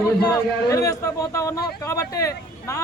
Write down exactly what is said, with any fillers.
వాతావరణం కాబట్టి